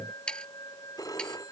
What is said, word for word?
(no speech)